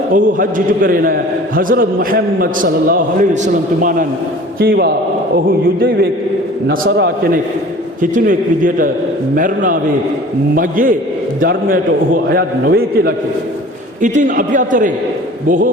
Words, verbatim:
ඔහු හජ්ජිතු කරන හසරත් මුහම්මද් සල්ලල්ලාහු අලයිහි වසල්ලම් තුමාණන් කීවා ඔහු යුදෙවෙක් නසරා කෙනෙක් කිතුණෙක් විදියට මරණාවේ මගේ ධර්මයට ඔහු අයත් නොවේ කියලා කිව්වා. ඉතින් අපි අතරේ බොහෝ